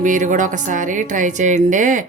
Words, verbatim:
మీరు కూడా ఒకసారి ట్రై చేయండి.